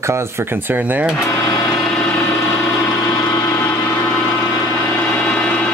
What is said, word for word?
Cause for concern there.